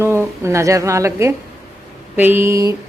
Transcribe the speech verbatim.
ਨਜ਼ਰ ਨਾ ਲੱਗੇ। ਕਈ